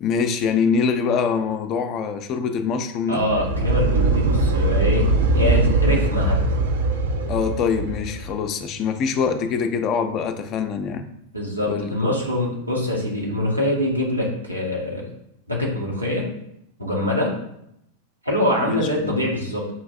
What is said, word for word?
ماشي، يعني نلغي بقى موضوع شوربة المشروم ده. اه الكريمه دي بص ايه، هي رخمه حتى. اه طيب ماشي خلاص، عشان مفيش وقت كده كده اقعد بقى اتفنن يعني. قول بالظبط لي. المشروم، بص يا سيدي، الملوخيه دي تجيب لك آه، باكت ملوخيه مجمده، حلوه عامله زي ماشي. الطبيعي بالظبط.